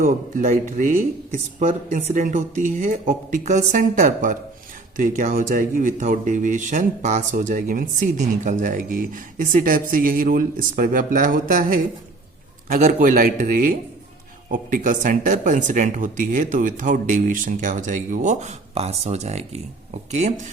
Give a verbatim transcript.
Light रे किस पर इंसिडेंट होती है, ऑप्टिकल सेंटर पर, तो ये क्या हो जाएगी, विदाउट डेविएशन पास हो जाएगी, मीन सीधी निकल जाएगी। इसी टाइप से यही रूल इस पर भी अप्लाई होता है। अगर कोई लाइट रे ऑप्टिकल सेंटर पर इंसिडेंट होती है तो विदाउट डेविएशन क्या हो जाएगी, वो पास हो जाएगी। ओके।